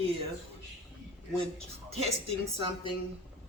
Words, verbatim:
if when testing something